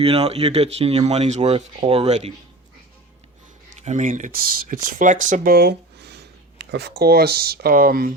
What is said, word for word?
you know, you're getting your money's worth already. I mean, it's it's flexible. Of course, um,